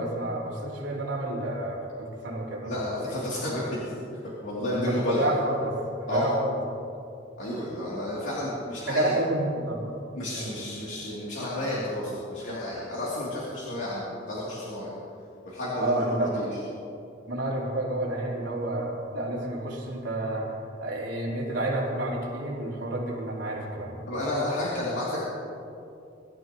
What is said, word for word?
ما وصلتش بقى ان انا اعمل آه، خطة تسنن كده. لا فتستخدم والله دي مبالغه. اه ايوه انا فعلا مش حاجه يعني. مش مش مش مش عقليه الدراسه، مش كده حقيقي. انا اصلا مش عارف اخش ثانويه عامه، كنت عايز اخش ثانويه والحاج اه والله ما انا رضيش. ما انا عارف بقى جو الاهالي اللي هو لا لازم يخش انت، إيه، بيت العيله هتقول عليك ايه والحوارات دي كلها، انا عارف الكلام ده. طب انا الحاج كان بعت